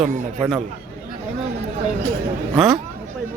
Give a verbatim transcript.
final